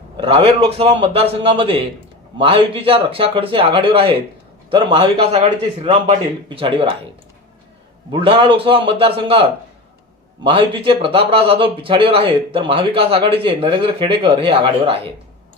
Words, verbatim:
रावेर लोकसभा मतदारसंघामध्ये महायुतीच्या रक्षा खडसे आघाडीवर आहेत, तर महाविकास आघाडीचे श्रीराम पाटील पिछाडीवर आहेत. बुलढाणा लोकसभा मतदारसंघात महायुतीचे प्रतापराव जाधव पिछाडीवर आहेत, तर महाविकास आघाडीचे नरेंद्र खेडेकर हे आघाडीवर आहेत.